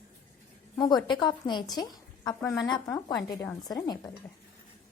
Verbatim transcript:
मु गोटे कप नहीं आपण मैंने आप क्वांटिटी अनुसार नहीं पारे।